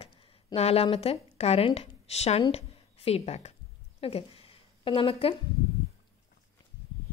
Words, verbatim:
നാലാമത്തെ current shunt feedback. Okay, അപ്പം നമുക്ക്